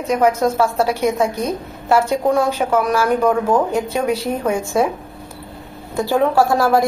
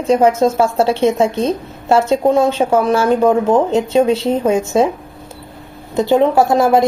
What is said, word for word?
যে white sauce পাস্তাটা খেয়ে থাকি তার চেয়ে কোনো অংশ কম না, আমি বলবো এর চেয়েও বেশি হয়েছে। তো চলুন কথা না বাড়িয়ে